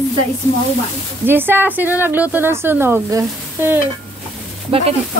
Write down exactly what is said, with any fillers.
The small one. Jessa, sino nagluto ng sunog? Bakit?